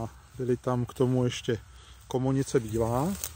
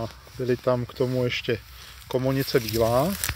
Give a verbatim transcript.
Byly tam k tomu ještě komonice bílá.